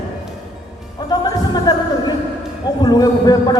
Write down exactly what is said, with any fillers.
Otomatis sementara itu, oh belum gue pada